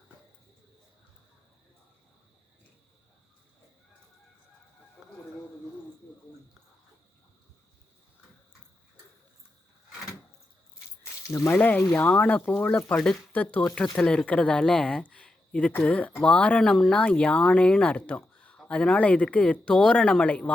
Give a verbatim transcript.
இந்த மலை யானை போல் படுத்த தோற்றத்தில் இருக்கிறதால இதுக்கு வாரணம்னா யானைன்னு அர்த்தம். அதனால் இதுக்கு தோரணமலை